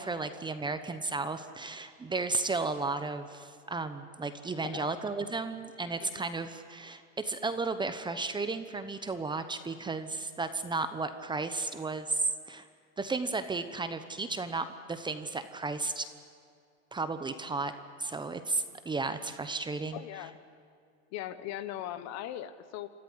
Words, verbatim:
for like the American South, there's still a lot of um, like evangelicalism, and it's kind of, it's a little bit frustrating for me to watch because that's not what Christ was. The things that they kind of teach are not the things that Christ probably taught. So it's, yeah, it's frustrating. Oh yeah, yeah, yeah. No, um, I so